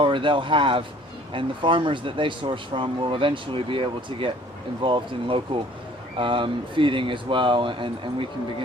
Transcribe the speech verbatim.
or they'll have, and the farmers that they source from will eventually be able to get involved in local um, feeding as well, and, and we can begin